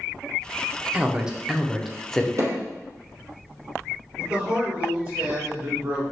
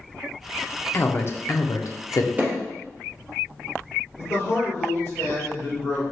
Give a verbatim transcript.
"Albert, Albert," said "The hard rules had been broken.